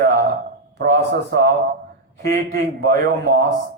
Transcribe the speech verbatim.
the process of heating biomass